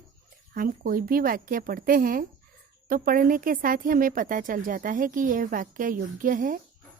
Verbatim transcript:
हम कोई भी वाक्य पढ़ते हैं तो पढ़ने के साथ ही हमें पता चल जाता है कि यह वाक्य योग्य है